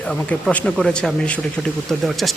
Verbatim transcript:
আমাকে প্রশ্ন করেছে, আমি সঠিক সঠিক উত্তর দেওয়ার চেষ্টা